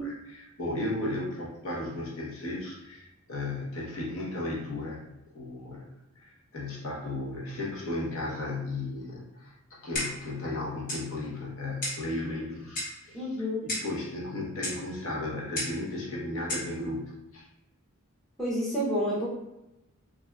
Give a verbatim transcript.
Bom, eu, olha, para ocupar os meus tempos livres, eh, tenho feito muita leitura. O, eh, tenho estado, eh, sempre que estou em casa e eh, que, que tenho algum tempo livre, eh, leio livros. Uhum. E depois tenho, tenho começado a fazer muitas caminhadas em grupo. Pois isso é bom, é bom